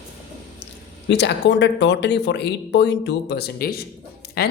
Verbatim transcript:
which accounted totally for eight point two percentage, and